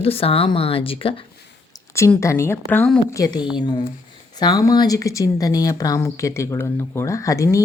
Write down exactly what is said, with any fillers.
ಒಂದು ಸಾಮಾಜಿಕ ಚಿಂತನೆಯ ಪ್ರಾಮುಖ್ಯತೆ ಏನು? ಸಾಮಾಜಿಕ ಚಿಂತನೆಯ ಪ್ರಾಮುಖ್ಯತೆಗಳನ್ನು ಕೂಡ ಹದಿನೈದು